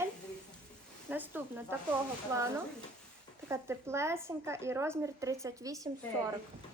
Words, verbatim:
Наступна такого плану. Така теплесенька і розмір тридцять вісім сорок.